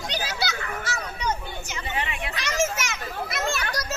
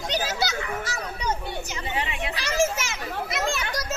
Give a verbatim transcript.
আমি